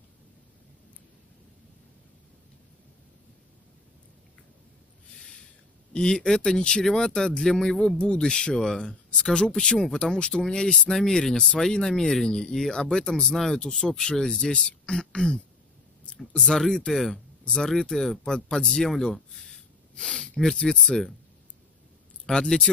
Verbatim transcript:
И это не чревато для моего будущего. Скажу почему. Потому что у меня есть намерения, свои намерения. И об этом знают усопшие здесь, зарытые, зарытые под, под землю мертвецы. А для